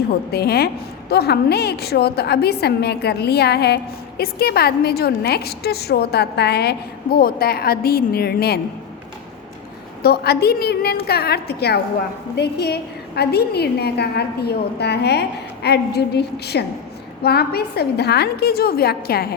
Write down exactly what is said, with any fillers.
होते हैं। तो हमने एक स्रोत अभिसम्य कर लिया है। इसके बाद में जो नेक्स्ट स्रोत आता है वो होता है अधिनिर्णयन। तो अधिनिर्णयन का अर्थ क्या हुआ? देखिए, अधिनिर्णय का अर्थ ये होता है एडजुडिक्शन। वहाँ पे संविधान की जो व्याख्या है